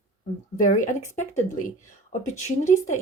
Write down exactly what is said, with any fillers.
very unexpectedly. Opportunities that